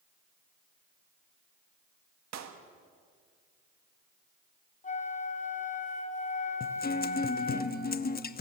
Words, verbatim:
(no speech)